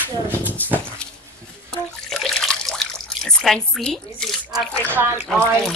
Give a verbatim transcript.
As can see, this is African oil